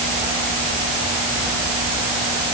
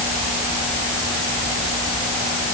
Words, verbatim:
(no speech)